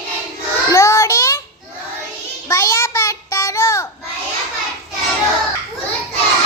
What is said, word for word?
ನೋಡಿ ಭಯ ಪಟ್ಟರು.